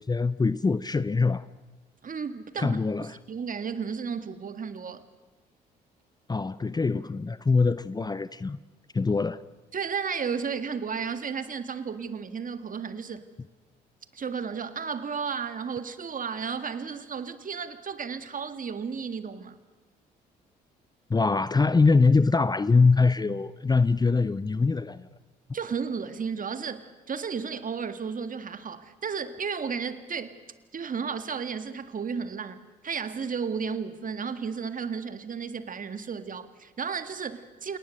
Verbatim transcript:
一些鬼畜视频是吧？嗯，但不看多了。是视频，我感觉可能是那种主播看多了。啊，对，这有可能的。中国的主播还是挺挺多的。对，但他有的时候也看国外，然后所以他现在张口闭口每天那个口头禅就是就各种就啊 bro 啊，然后 true 啊，然后反正就是这种，就听了就感觉超级油腻，你懂吗？哇，他应该年纪不大吧？已经开始有让你觉得有油腻的感觉了。就很恶心。主要是主要是你说你偶尔说说就还好，但是因为我感觉对，就是很好笑的一点是他口语很烂，他雅思只有五点五分，然后平时呢他又很喜欢去跟那些白人社交，然后呢就是经常